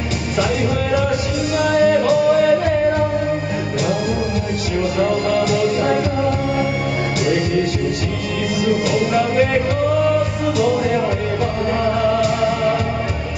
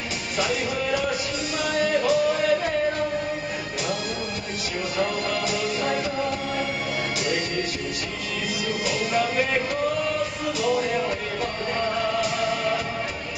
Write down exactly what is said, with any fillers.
再回到心爱的地方，让我想走到无知道，过去像是一次风人的故事，无了的梦。